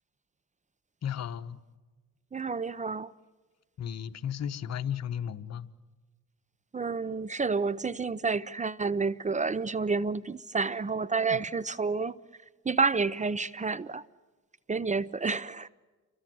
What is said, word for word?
你好，你好，你好。你平时喜欢英雄联盟吗？嗯，是的，我最近在看那个英雄联盟的比赛，然后我大概嗯是从一八年开始看的，元年粉。